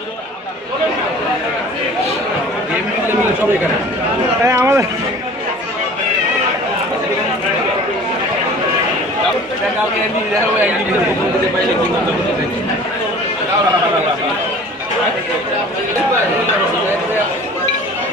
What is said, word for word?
আমাদের